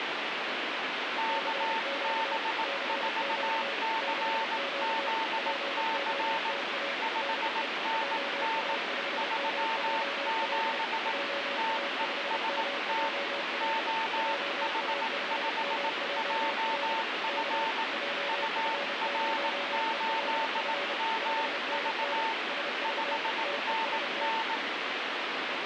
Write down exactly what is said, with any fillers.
(no speech)